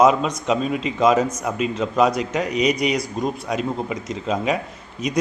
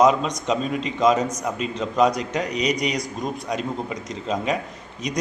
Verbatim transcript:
Farmers community gardens அப்படின்ற ப்ராஜெக்டை AJS groups அறிமுகப்படுத்தியிருக்காங்க. இது